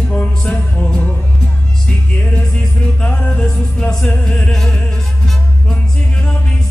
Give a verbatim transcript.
consejo, si quieres disfrutar de sus placeres, consigue una